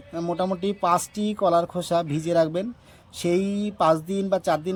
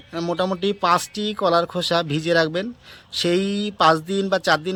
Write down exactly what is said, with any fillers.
মোটামুটি পাঁচটি কলার খোসা ভিজিয়ে রাখবেন। সেই পাঁচ দিন বা চার দিন